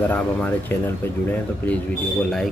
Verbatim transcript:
अगर आप हमारे चैनल पर जुड़े हैं तो प्लीज़ वीडियो को लाइक